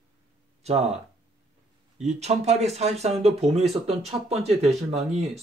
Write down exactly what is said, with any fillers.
자, 이 천팔백사십사 년도 봄에 있었던 첫 번째 대실망이